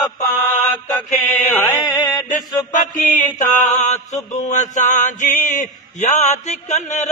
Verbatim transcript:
पाक खे है ॾिस पखी था सुबुह असांजी यादि कनि।